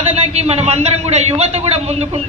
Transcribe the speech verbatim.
సాధనకి మనం అందరం కూడా యువత కూడా ముందుకు